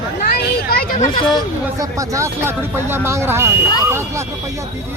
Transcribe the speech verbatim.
नहीं, मुझसे मुझसे पचास लाख रुपया मांग रहा है, पचास लाख रुपया दीजिए।